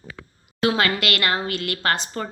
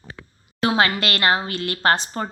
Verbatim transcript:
ಇದು ಮಂಡೇ ನಾವು ಇಲ್ಲಿ ಪಾಸ್ಪೋರ್ಟ್